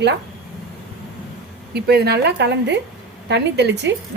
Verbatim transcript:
இப்போ இது நல்லா கலந்து தண்ணி தெளித்து